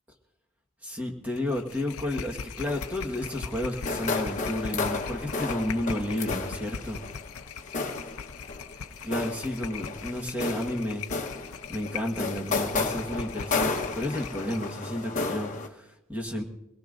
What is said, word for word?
Sí, te digo, te digo cuál, es que claro, todos estos juegos que son de aventura y nada, porque este es un mundo libre, ¿no es cierto? Claro, sí, como, no sé, a mí me, me encantan, las cosas, es muy interesante, pero es el problema, se siente que yo, yo soy